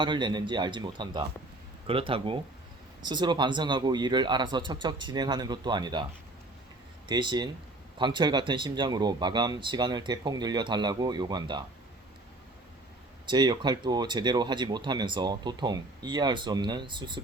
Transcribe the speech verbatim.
화를 내는지 알지 못한다. 그렇다고 스스로 반성하고 일을 알아서 척척 진행하는 것도 아니다. 대신 광철 같은 심장으로 마감 시간을 대폭 늘려달라고 요구한다. 제 역할도 제대로 하지 못하면서 도통 이해할 수 없는 수습